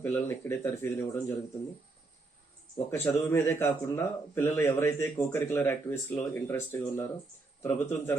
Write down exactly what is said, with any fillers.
పిల్లల్ని ఇక్కడే తర్ఫీదుని ఇవ్వడం జరుగుతుంది. ఒక్క చదువు మీదే కాకుండా పిల్లలు ఎవరైతే కో కరికులర్ యాక్టివిటీస్లో ఇంట్రెస్ట్గా ఉన్నారో ప్రభుత్వం